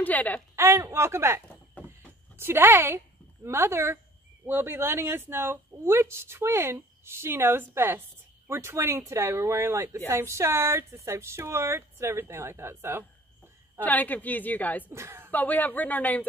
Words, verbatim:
I'm Jada, and welcome back. Today, Mother will be letting us know which twin she knows best. We're twinning today. We're wearing like the yes. same shirts, the same shorts, and everything like that. So, uh, trying to confuse you guys. But we have written our names